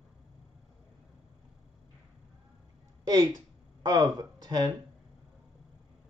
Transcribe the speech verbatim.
eight of ten.